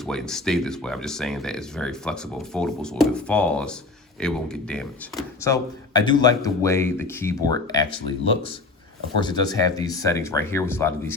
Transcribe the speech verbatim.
way and stay this way. I'm just saying that it's very flexible and foldable, so if it falls, it won't get damaged. So I do like the way the keyboard actually looks. Of course, it does have these settings right here, which a lot of these